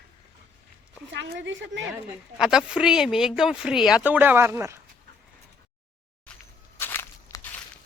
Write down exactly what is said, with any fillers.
चांगलं दिसत नाही. आता फ्री आहे मी, एकदम फ्री. आता उड्या मारणार.